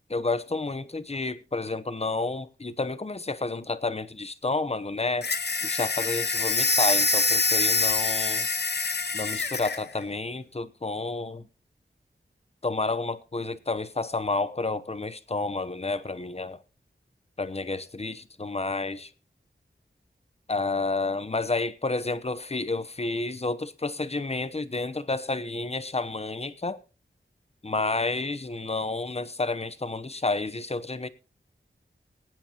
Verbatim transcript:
Eu gosto muito de, por exemplo, não. E também comecei a fazer um tratamento de estômago, né? O chá faz a gente vomitar, então eu preferi não, não misturar tratamento com tomar alguma coisa que talvez faça mal para o meu estômago, né? Para minha, para minha gastrite e tudo mais. Ah, mas aí, por exemplo, eu, fi- eu fiz outros procedimentos dentro dessa linha xamânica, mas não necessariamente tomando chá. Existem outras